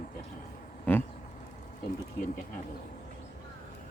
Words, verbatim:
ต้นตะเคียนจะห้าดอก